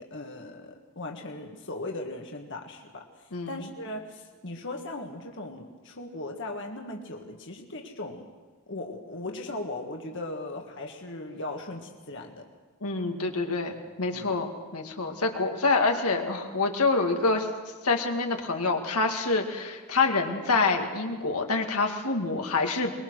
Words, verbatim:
呃，完成所谓的人生大事吧。但嗯是你说像我们这种出国在外那么久的，其实对这种我我至少我我觉得还是要顺其自然的。嗯，对对对，没错没错，在国在而且我就有一个在身边的朋友，他是他人在英国，但是他父母还是